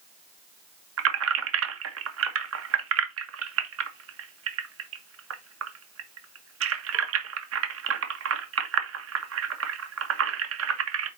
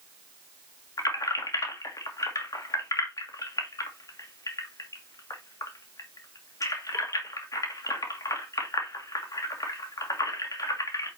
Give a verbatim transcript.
(no speech)